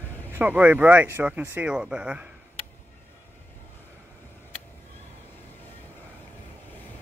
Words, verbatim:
It's not very bright, so I can see a lot better.